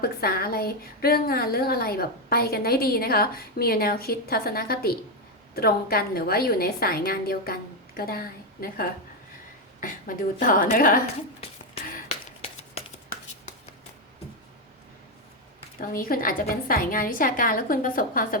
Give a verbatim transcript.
ปรึกษาอะไรเรื่องงานเรื่องอะไรแบบไปกันได้ดีนะคะมีแนวคิดทัศนคติตรงกันหรือว่าอยู่ในสายงานเดียวกันก็ได้นะคะมาดูต่อนะคะตรงนี้คุณอาจจะเป็นสายงานวิชาการแล้วคุณประสบความสำ